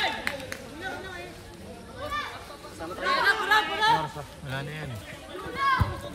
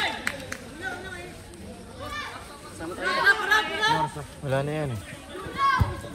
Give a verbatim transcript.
Wala na yan eh.